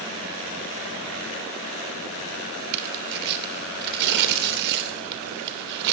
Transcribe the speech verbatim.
(no speech)